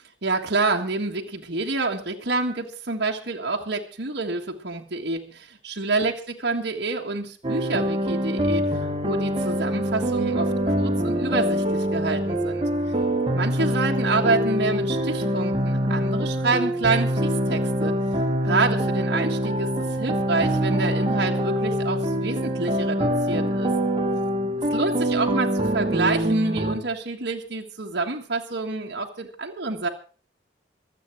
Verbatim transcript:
Ja klar, neben Wikipedia und Reklam gibt es zum Beispiel auch lektürehilfe punkt de, schülerlexikon punkt de und bücherwiki punkt de, wo die Zusammenfassungen oft kurz und übersichtlich gehalten sind. Manche Seiten arbeiten mehr mit Stichpunkten, andere schreiben kleine Fließtexte. Gerade für den Einstieg ist es hilfreich, wenn der Inhalt wirklich aufs Wesentliche reduziert ist. Es lohnt sich auch mal zu vergleichen, wie unterschiedlich die Zusammenfassungen auf den anderen Seiten